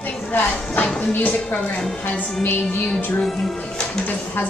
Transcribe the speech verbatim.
I think that like the music program has made you Drew Hinckley. Has